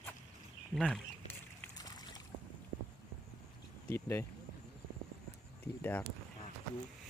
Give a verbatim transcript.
นั่นติดเลยติดดาก